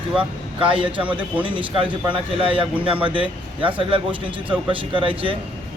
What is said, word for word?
किंवा काय याच्यामध्ये कोणी निष्काळजीपणा केला आहे या गुन्ह्यामध्ये, या सगळ्या गोष्टींची चौकशी करायची आहे।